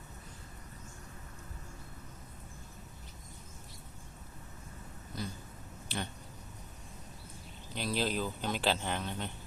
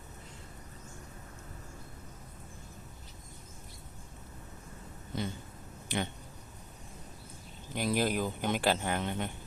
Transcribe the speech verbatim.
ยังเยอะอยู่ยังไม่กัดหางเลยไหม